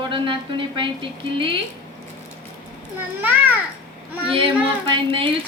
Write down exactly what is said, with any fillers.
ବଡ଼ ନାତୁଣୀ ପାଇଁ ଟିକିଲି ମାମା ये मो पाई नहीं